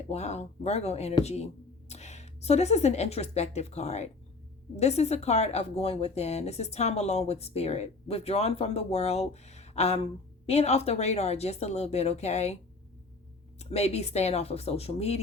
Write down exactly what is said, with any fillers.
Wow, Virgo energy. So this is an introspective card. This is a card of going within. This is time alone with spirit, withdrawn from the world, um, being off the radar just a little bit, okay? Maybe staying off of social media.